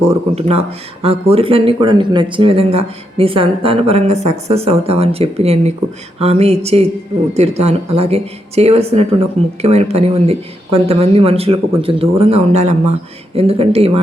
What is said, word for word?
కోరుకుంటున్నావు. ఆ కోరికలన్నీ కూడా నీకు నచ్చిన విధంగా నీ సంతానపరంగా సక్సెస్ అవుతావని చెప్పి నేను నీకు హామీ ఇచ్చే తీరుతాను. అలాగే చేయవలసినటువంటి ఒక ముఖ్యమైన పని ఉంది. కొంతమంది మనుషులకు కొంచెం దూరంగా ఉండాలమ్మా. ఎందుకంటే